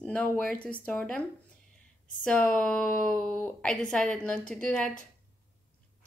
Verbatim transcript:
know where to store them. So I decided not to do that.